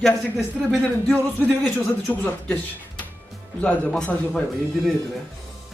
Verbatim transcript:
gerçekleştirebilirim diyoruz. Video geçiyorsa hadi çok uzattık, geç. Güzelce masaj yapayım, yedire yedire.